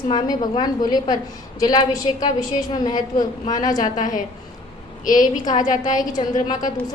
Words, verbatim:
माह में भगवान भोले पर जलाभिषेक का विशेष महत्व माना जाता है। ये भी कहा जाता है कि चंद्रमा का दूसरा